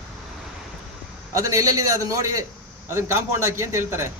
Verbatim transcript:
ಅದನ್ನ ಎಲ್ಲೆಲ್ಲಿದೆ ಅದನ್ನ ನೋಡಿ ಅದನ್ನ ಕಾಂಪೌಂಡ್ ಹಾಕಿ ಅಂತ ಹೇಳ್ತಾರೆ.